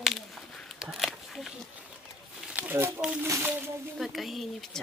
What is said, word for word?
በቃ ይሄን ብቻ